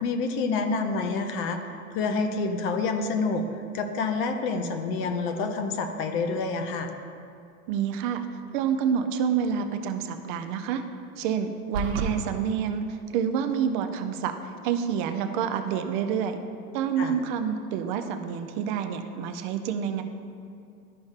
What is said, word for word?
มีวิธีแนะนำไหมอะคะเพื่อให้ทีมเขายังสนุกกับการแลกเปลี่ยนสำเนียงแล้วก็คำศัพท์ไปเรื่อยๆอะค่ะมีค่ะ ลองกำหนดช่วงเวลาประจำสัปดาห์นะคะ เช่นวันแชร์สำเนียง หรือว่ามีบอร์ดคำศัพท์ให้เขียนแล้วก็อัปเดตเรื่อยๆ การนำค่ะคำหรือว่าสำเนียงที่ได้เนี่ยมาใช้จริงในงาน